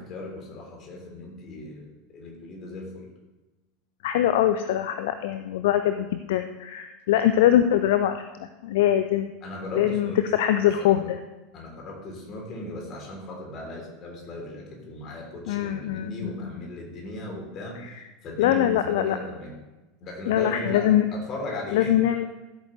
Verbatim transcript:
اختيارك بصراحة، وشايف إن أنتِ اللي بتقوليه ده زي الفل. حلو قوي بصراحة، لا يعني الموضوع عجبني جدا. لا انت لازم تجربه على فكرة، لازم. أنا جربت لازم سنور... تكسر حاجز الخوف ده. أنا جربت السنوركلينج بس عشان خاطر بقى لابس لابس لايف جاكيت ومعايا كوتشي جنب مني امم ومأمن لي الدنيا وبتاع، فالدنيا لا لا لا بالنسبة لا لي لا تمام. لكن لا لا، الدايفنج احنا لا، لازم، أتفرج عليه. لازم نعمل